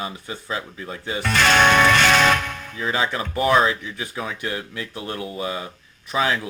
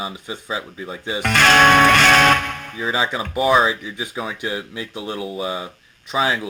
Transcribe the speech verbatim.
on the fifth fret would be like this. You're not going to bar it, you're just going to make the little uh, triangle